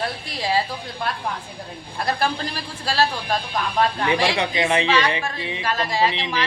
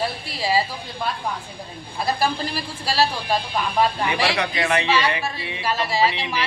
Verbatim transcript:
गलती है तो फिर बात कहाँ से करेंगे? अगर कंपनी में कुछ गलत होता तो कहाँ बात करेंगे? लेबर का कहना ये है कि कंपनी ने